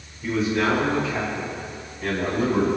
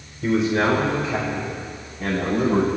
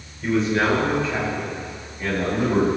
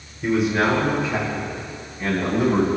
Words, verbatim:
He was now in the capital and on liberty.